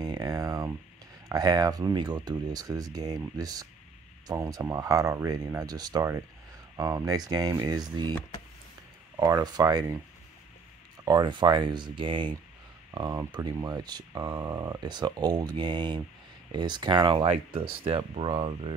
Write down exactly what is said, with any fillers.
Um, I have, let me go through this because this game, this phone's talking about hot already, and I just started. Um, next game is the Art of Fighting. Art of Fighting is the game, um, pretty much. Uh, it's an old game. It's kind of like the Step Brothers.